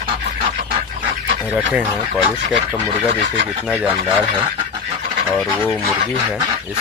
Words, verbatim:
रखे हैं। Polish cat का मुर्गा देखिए कितना जानदार है और वो मुर्गी है। इस